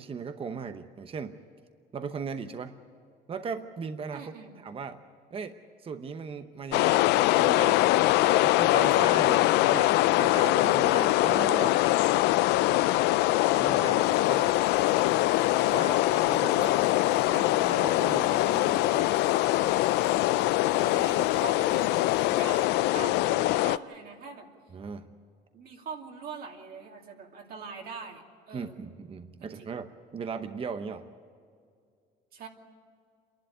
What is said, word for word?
ทีมันก็โกงมากดิอย่างเช่น เราเป็นคนในอดีตใช่ปะแล้วก็บินไปอนาคตถามว่าเอ้ยสูตรนี้มันมาอย่างมีข้อมูลรั่วไหลเลยอาจจะแบบอันตรายได้เออืมออืมอืมอืมอาจจะทำให้แบบเวลาบิดเบี้ยวอย่างนี้หรอใช่